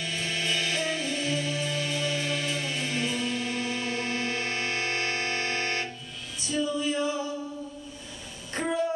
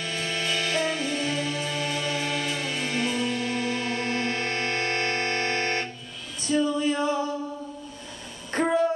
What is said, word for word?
till you're